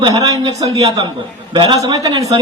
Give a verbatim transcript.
बहरा इंजेक्शन दिया था हमको, बहरा समझते ना।